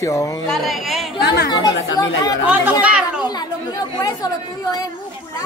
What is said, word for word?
La regué. Foto, Carlos. Lo mío es hueso, lo tuyo es músculo.